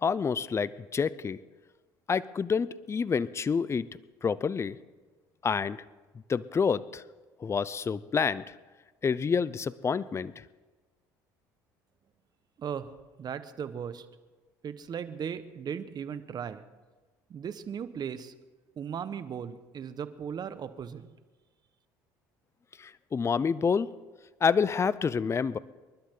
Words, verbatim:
almost like Jackie. I couldn't even chew it properly, and the broth was so bland, a real disappointment. Oh, that's the worst. It's like they didn't even try. This new place, Umami Bowl, is the polar opposite. Umami bowl? I will have to remember.